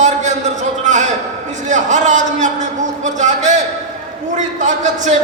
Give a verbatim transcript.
के अंदर सोचना है, इसलिए हर आदमी अपने बूथ पर जाके पूरी ताकत से